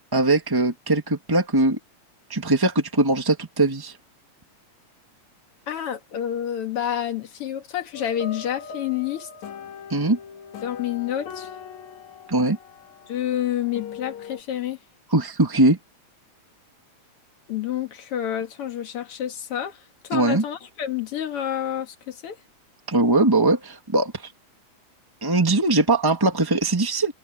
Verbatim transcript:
avec euh, quelques plats que tu préfères, que tu pourrais manger ça toute ta vie. Ah, euh, bah, figure-toi que j'avais déjà fait une liste Mhm. dans mes notes Ouais. de mes plats préférés. Ok. ok. Donc, euh, attends, je vais chercher ça. Toi, en Ouais. attendant, tu peux me dire euh, ce que c'est? Ouais, ouais, bah ouais. Bah, pff, disons que j'ai pas un plat préféré. C'est difficile